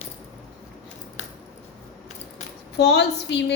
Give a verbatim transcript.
false female